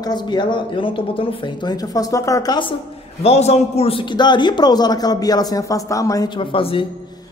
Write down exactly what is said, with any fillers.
aquelas bielas eu não tô botando fé. Então a gente afastou a carcaça, vai usar um curso que daria pra usar naquela biela sem afastar, mas a gente vai fazer